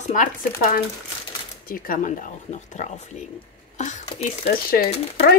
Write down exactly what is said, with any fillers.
Marzipan, die kann man da auch noch drauflegen. Ach, ist das schön. Freunde.